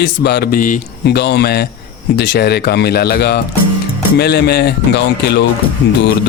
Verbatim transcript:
इस बार भी गांव में दशहरे का मेला लगा। मेले में गांव के लोग दूर दूर